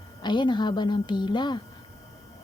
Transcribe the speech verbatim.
Ayan, ang haba ng pila.